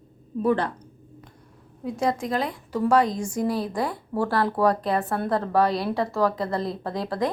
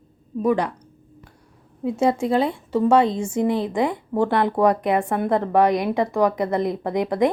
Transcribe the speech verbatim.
ಬುಡ. ವಿದ್ಯಾರ್ಥಿಗಳೇ ತುಂಬ ಈಸಿನೇ ಇದೆ. ಮೂರ್ನಾಲ್ಕು ವಾಕ್ಯ, ಸಂದರ್ಭ, ಎಂಟತ್ತು ವಾಕ್ಯದಲ್ಲಿ ಪದೇ ಪದೇ